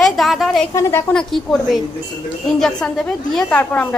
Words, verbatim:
এই দাদার এখানে দেখো না কি করবে, ইনজেকশন দেবে, দিয়ে তারপর আমরা